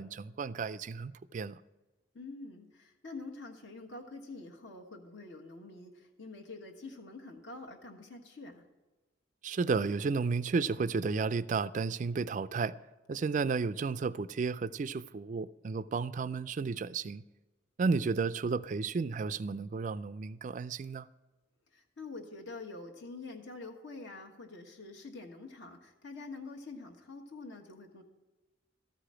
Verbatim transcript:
整灌溉已经很普遍了。嗯，那农场全用高科技以后，会不会有农民因为这个技术门槛高而干不下去啊？是的，有些农民确实会觉得压力大，担心被淘汰。那现在呢，有政策补贴和技术服务，能够帮他们顺利转型。那你觉得除了培训，还有什么能够让农民更安心呢？那我觉得有经验交流会呀，或者是试点农场，大家能够现场操作呢，就会更